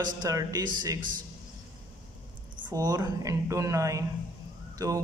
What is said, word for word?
thirty six, four into nine तो